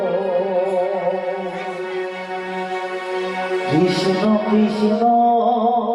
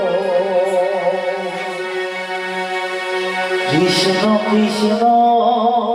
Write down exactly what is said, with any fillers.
Krishna Krishna